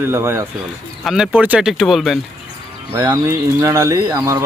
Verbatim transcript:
ভাই আছে ভালো। আপনার পরিচয়টা একটু বলবেন? ভাই আমি ইমরান আলী, আমার